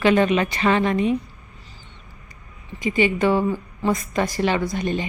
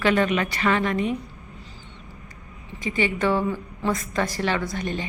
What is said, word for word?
कलरला छान आणि किती एकदम मस्त असे लाडू झालेले आहेत।